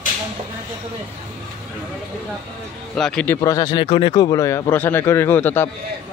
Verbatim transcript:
Lagi diproses nego-nego boleh ya, proses nego-nego tetap